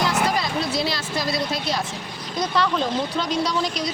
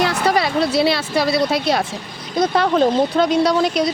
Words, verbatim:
আসতে হবে আর এগুলো জেনে আসতে হবে যে কোথায় কী আছে। কিন্তু তাহলেও মথুরা বৃন্দাবনে কেউ